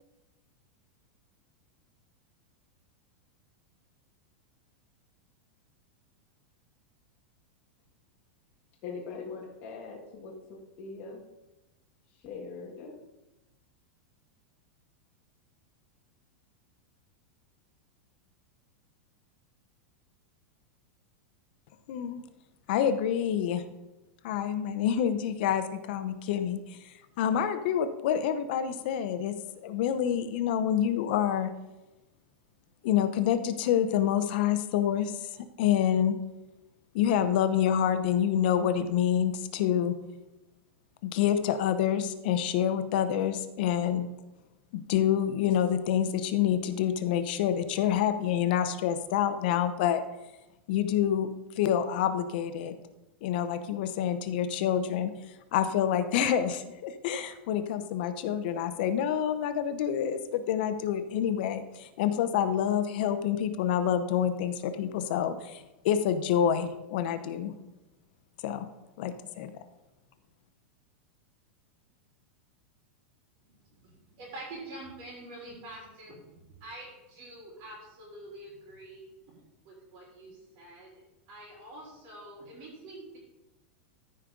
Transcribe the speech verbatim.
Anybody want to add to what Sophia shared? I agree. Hi, my name is, you guys can call me Kimmy. Um, I agree with what everybody said. It's really, you know, when you are, you know, connected to the Most High Source and you have love in your heart, then you know what it means to give to others and share with others and do, you know, the things that you need to do to make sure that you're happy and you're not stressed out now, but you do feel obligated, you know, like you were saying to your children. I feel like that when it comes to my children. I say, no, I'm not going to do this, but then I do it anyway. And plus I love helping people and I love doing things for people. So it's a joy when I do. So I like to say that. If I could jump in really fast too, I do absolutely agree with what you said. I also, it makes me